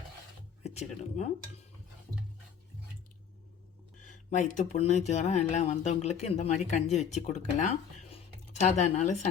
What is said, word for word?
வச்சுக்கிடுங்க. வயிற்று புண்ணு, ஜுரம் எல்லாம் வந்தவங்களுக்கு இந்த மாதிரி கஞ்சி வச்சு கொடுக்கலாம். சாதாரண